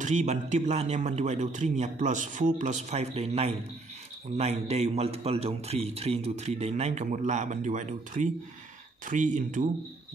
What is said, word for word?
three ban tiếp la nem man divide đầu three nya plus four plus five day nine nine day multiple dong three three into three day nine ka một la ban divide đầu three three into